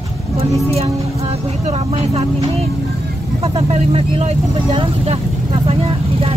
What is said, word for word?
Kondisi yang uh, begitu ramai saat ini, empat sampai lima kilo itu berjalan sudah rasanya tidak